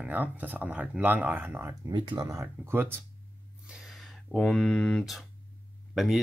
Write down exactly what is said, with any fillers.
Ja? Das Anhalten lang, Anhalten mittel, Anhalten kurz. Und bei mir